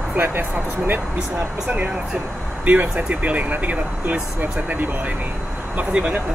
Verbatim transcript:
flightnya seratus menit bisa pesan ya langsung di website Citylink. Nanti kita tulis websitenya di bawah ini. Makasih banyak.